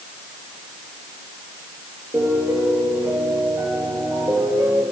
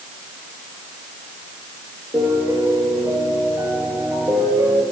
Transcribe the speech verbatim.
(no speech)